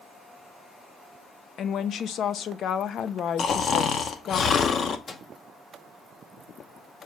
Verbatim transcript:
And when she saw Sir Galahad ride, she said, "Galahad,